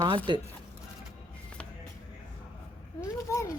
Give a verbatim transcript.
ஆட்டு